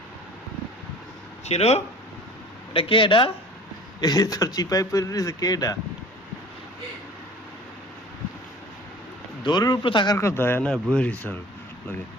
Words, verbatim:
শিরো এটা কে এটা এই তোর চিপাই পড়ে রয়েছে কে এটা দৌড়ের উপরে থাকার কথা না বইয়ের হিসাব লাগে